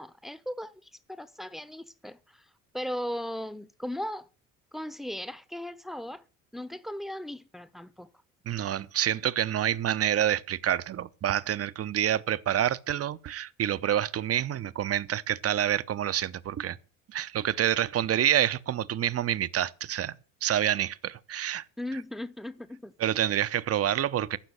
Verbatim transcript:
el jugo de níspero sabe a níspero. Pero, ¿cómo consideras que es el sabor? Nunca he comido níspero tampoco. No, siento que no hay manera de explicártelo. Vas a tener que un día preparártelo y lo pruebas tú mismo y me comentas qué tal, a ver cómo lo sientes, porque lo que te respondería es como tú mismo me imitaste, o sea, sabe a níspero. Pero tendrías que probarlo porque